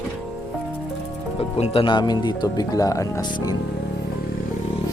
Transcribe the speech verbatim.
Pagpunta namin dito, biglaan as in.